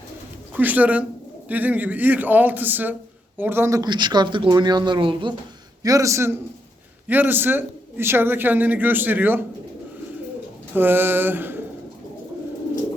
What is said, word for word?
Kuşların dediğim gibi ilk altısı, oradan da kuş çıkarttık, oynayanlar oldu. Yarısı, yarısı içeride kendini gösteriyor. Ee,